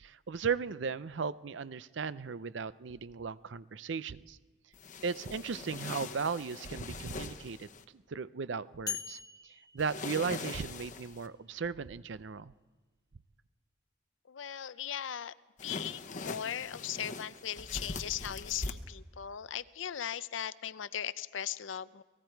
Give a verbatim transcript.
Observing them helped me understand her without needing long conversations. It's interesting how values can be communicated through without words. That realization made me more observant in general. Well, yeah, being more observant really changes how you see people. I realized that my mother expressed love